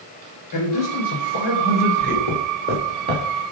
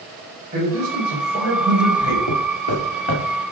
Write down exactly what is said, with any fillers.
At a distance of five hundred people,